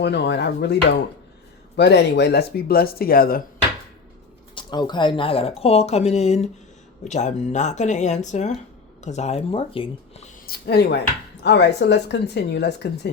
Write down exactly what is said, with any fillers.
going on. I really don't. But anyway, let's be blessed together. Okay, now I got a call coming in, which I'm not going to answer because I'm working. Anyway, all right, so let's continue. Let's continue.